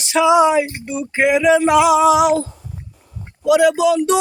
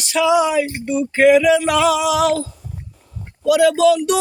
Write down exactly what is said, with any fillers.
ছাই দুঃখের নাও ওরে বন্ধু